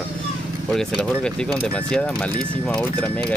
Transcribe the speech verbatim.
porque se lo juro que estoy con demasiada malísima ultra mega